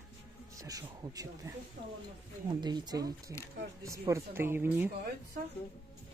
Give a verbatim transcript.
Все, що хочете. О, дивіться, які спортивні.